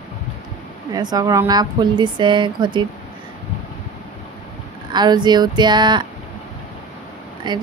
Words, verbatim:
চক ৰঙা ফুল দিছে ঘটিত আৰু জেউতীয়া